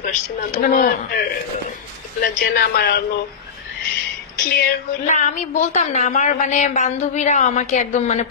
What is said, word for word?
করছি না তোমার জেনে আমার আরো ক্লিয়ার হলো না। আমি বলতাম না, আমার মানে বান্ধবীরা আমাকে একদম মানে